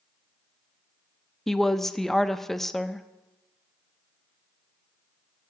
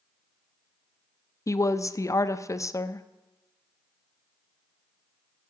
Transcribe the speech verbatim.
He was the artificer.